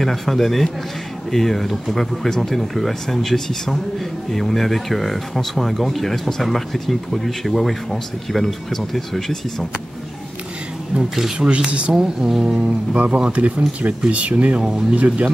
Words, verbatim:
la fin d'année et euh, donc on va vous présenter donc le Ascend G six cents et on est avec euh, François Ingan qui est responsable marketing produit chez Huawei France et qui va nous présenter ce G six cents. Donc euh, sur le G six cents, on va avoir un téléphone qui va être positionné en milieu de gamme.